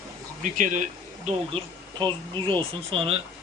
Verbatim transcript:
Bir kere doldur, toz buz olsun, sonra